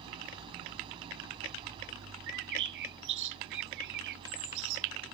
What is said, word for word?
(no speech)